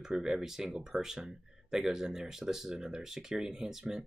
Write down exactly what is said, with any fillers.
improve every single person that goes in there. So this is another security enhancement.